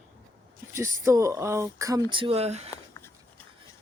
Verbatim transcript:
Just thought I'll come to a